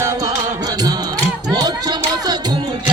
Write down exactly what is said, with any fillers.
వాహన మోక్ష